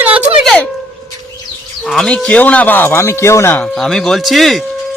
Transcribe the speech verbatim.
তুমি কে? আমি কেউ না বাপ, আমি কেউ না। আমি বলছি